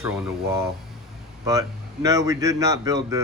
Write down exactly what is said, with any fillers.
on the wall. But no, we did not build this.